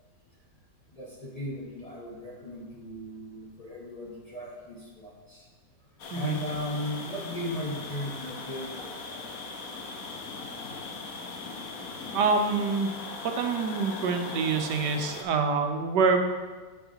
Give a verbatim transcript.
That's the game that I would recommend to for everyone to try at least once. And um, what game are you currently playing? Um, what I'm currently using is uh, Word